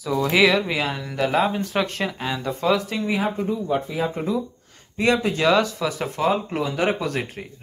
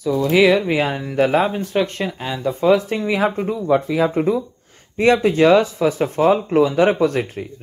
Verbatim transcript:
So here we are in the lab instruction, and the first thing we have to do, what we have to do, we have to just first of all clone the repository.